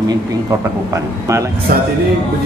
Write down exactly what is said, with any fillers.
Pemimpin Kota Kupang. Saat ini